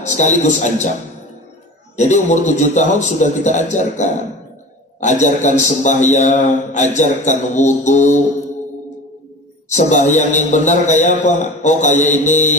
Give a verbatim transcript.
sekaligus ancam. Jadi umur tujuh tahun sudah kita ajarkan. Ajarkan sembahyang, ajarkan wudhu. Sembahyang yang benar kayak apa? Oh kayak ini.